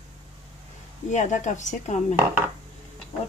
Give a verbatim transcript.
ये आधा कप से कम है। और